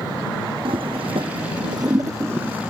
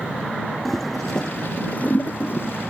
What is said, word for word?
(no speech)